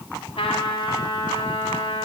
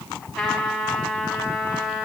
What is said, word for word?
(no speech)